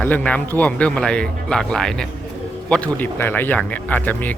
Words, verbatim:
เรื่องน้ำท่วมเรื่องอะไรหลากหลายเนี่ยวัตถุดิบหลายๆอย่างเนี่ยอาจจะมี